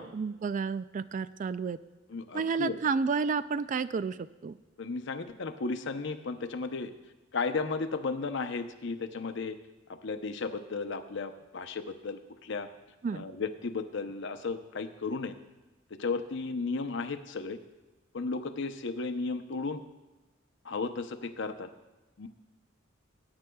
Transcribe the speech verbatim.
बघा प्रकार चालू आहेत. अ, मग ह्याला अगदी थांबवायला आपण काय करू शकतो? तर मी सांगितलं त्यांना पोलिसांनी पण त्याच्यामध्ये कायद्यामध्ये तर बंधन आहेच, की त्याच्यामध्ये आपल्या देशाबद्दल, आपल्या भाषेबद्दल, कुठल्या अ, हं. व्यक्तीबद्दल असं काही करू नये. त्याच्यावरती नियम आहेत सगळे. पण लोकं ते सगळे नियम तोडून हवं तसं ते करतात.